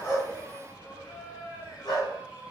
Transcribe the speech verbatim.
(no speech)